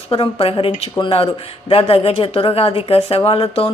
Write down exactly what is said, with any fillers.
పరస్పరం ప్రహరించుకున్నారు. రథ గజ తురగాధిక శవాలతో